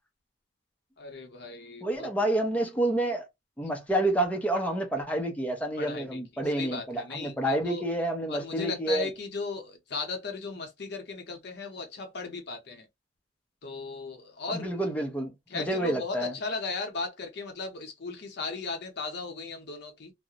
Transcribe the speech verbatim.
अरे भाई वही ना बहुत। भाई, हमने स्कूल में मस्तियां भी काफी की और हमने पढ़ाई भी की है, ऐसा नहीं कि पढ़ाई हमने भी हम की, पढ़े ही सही नहीं है, बात है, पढ़ा, हमने नहीं वो पढ़ाई भी तो। की है, हमने और मस्ती मुझे भी की लगता है। है कि जो ज्यादातर जो मस्ती करके निकलते हैं वो अच्छा पढ़ भी पाते हैं। तो और बिल्कुल बिल्कुल, खैर मुझे भी वही चलो, लगता बहुत है। अच्छा लगा यार बात करके, मतलब स्कूल की सारी यादें ताजा हो गई हम दोनों की।